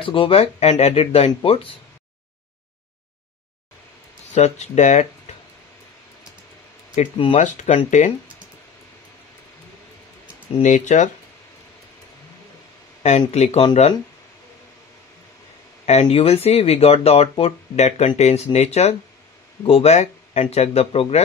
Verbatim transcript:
Let's go back and edit the inputs such that it must contain nature, and click on run, and you will see we got the output that contains nature. Go back and check the progress.